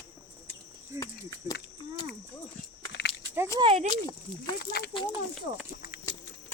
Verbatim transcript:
Ah. That's why I didn't get my phone also.